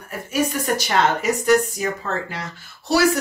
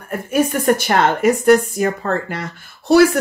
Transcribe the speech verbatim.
Is this a child? Is this your partner? Who is the